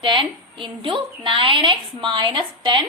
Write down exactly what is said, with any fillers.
ten into nine x minus ten